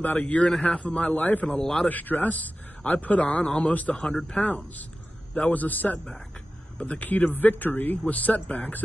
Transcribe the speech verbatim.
About a year and a half of my life and a lot of stress, I put on almost one hundred pounds. That was a setback. But the key to victory with setbacks